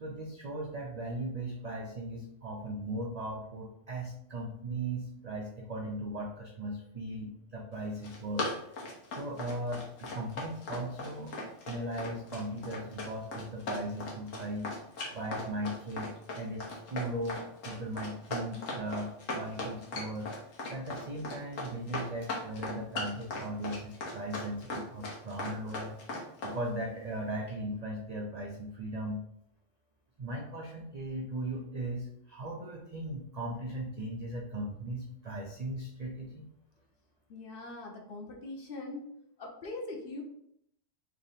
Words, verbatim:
So this shows that value-based pricing is often more powerful as companies price according to what customers feel the price is worth. So uh, companies also analyze competitors because if the price is too high, buyers might switch, and it's too low, people might think the quality is poor. So at the same time, business checks whether the prices or is price sensitive or brand loyal because that uh, directly influence their pricing freedom. My question is, to you is how do you think competition changes a company's pricing strategy? Yeah, the competition uh, plays a huge